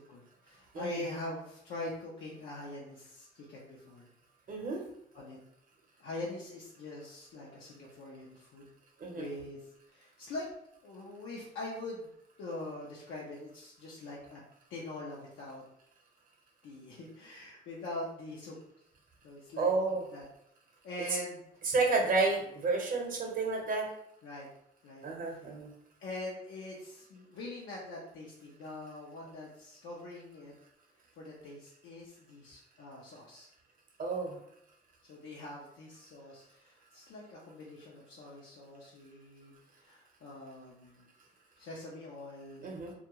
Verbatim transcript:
I have tried cooking a Hainanese chicken before. Mm-hmm. On it. Hainanese is just like a Singaporean food. Mm-hmm. With, it's like, if I would uh, describe it, it's just like a tinola without the without the soup. So it's like oh. that. And it's, it's like a dry version, something like that. Right, right. Uh-huh, uh-huh. And it's really not that tasty. The one that's covering it for the taste is this uh, sauce. Oh. So they have this sauce. It's like a combination of soy sauce with um, sesame oil, mm-hmm.